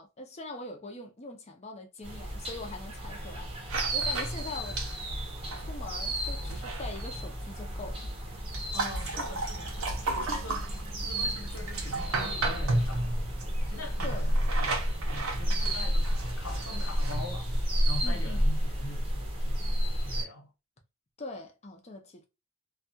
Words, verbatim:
呃，虽然我有过用用钱包的经验，所以我还能猜出来。我感觉现在我出门就只是带一个手机就够了。对。对，哦，这个题